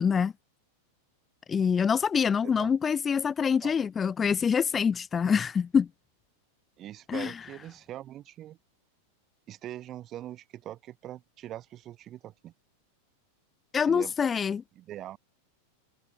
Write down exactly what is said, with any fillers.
né? E eu não sabia, não, não Exato. conhecia essa trend aí, eu conheci recente, tá? E espero que eles realmente estejam usando o TikTok para tirar as pessoas do TikTok, né? Eu não Seria sei. ideal.